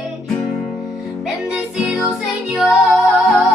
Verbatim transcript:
Bendecido Señor.